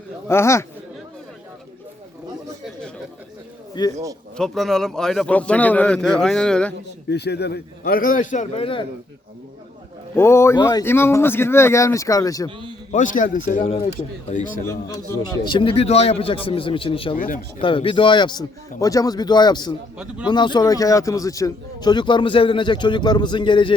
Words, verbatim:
Aha. Toplanalım, aile toplanalım, evet, evet, aynen öyle. Bir şeyden. Arkadaşlar beyler. Oo, imam, imamımız Gilbe'ye gelmiş kardeşim. Hoş geldin. Selamünaleyküm. Aleykümselam. Şimdi bir dua yapacaksın bizim için inşallah. Tabii bir dua yapsın. Tamam. Hocamız bir dua yapsın. Bundan sonraki hayatımız için, çocuklarımız evlenecek, çocuklarımızın geleceği